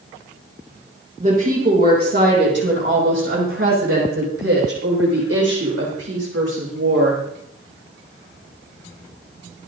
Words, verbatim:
The people were excited to an almost unprecedented pitch over the issue of peace versus war.